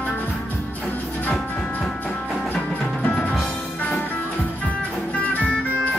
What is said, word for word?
(no speech)